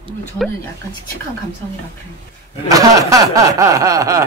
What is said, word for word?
저는 약간 칙칙한 감성이라 그래요.